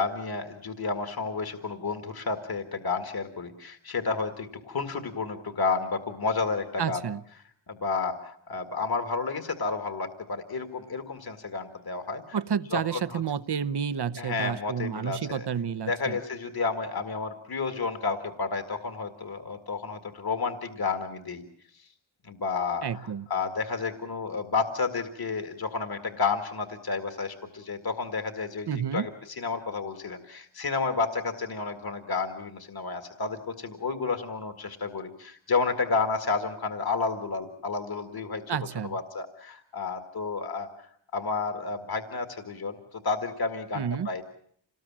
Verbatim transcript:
আমি আ যদি আমার সমবয়সী কোনো বন্ধুর সাথে একটা গান শেয়ার করি, সেটা হয়তো একটু খুনসুটিপূর্ণ একটু গান বা খুব মজাদার একটা গান। আচ্ছা। বা আ আমার ভালো লেগেছে তারও ভালো লাগতে পারে। এরকম এরকম সেন্স এ গানটা দেওয়া হয়। অর্থাৎ যাদের যখন সাথে হচ্ছে মতের মিল আছে বা হ্যাঁ, আসলে মতের মিল আছে। মানসিকতার মিল দেখা আছে। গেছে যদি আমি আমি আমার প্রিয়জন কাউকে পাঠাই তখন হয়তো তখন হয়তো একটা রোমান্টিক গান আমি দেই। বা একদম। আ দেখা যায় কোনো আ বাচ্চাদেরকে যখন আমি একটা গান শোনাতে চাই বা সাজেস্ট করতে চাই, তখন দেখা যায় যে ওই হু, যে হু। একটু আগে আপনি সিনেমার কথা বলছিলেন। সিনেমায় বাচ্চা-কাচ্চা নিয়ে অনেক ধরনের গান বিভিন্ন সিনেমায় আছে। তাদেরকে হচ্ছে ওইগুলা শোনানোর চেষ্টা করি। যেমন একটা গান আছে আজম খানের 'আলাল দুলাল'। 'আলাল দুলাল' দুই ভাই ছোট, আচ্ছা। ছোট বাচ্চা। আ তো আ আমার আ ভাগ্নে আছে দুই জন। তো তাদেরকে আমি এই গানটা হুম। প্রায়